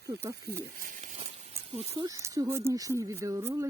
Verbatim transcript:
хто так є. Отож, сьогоднішній відеоролик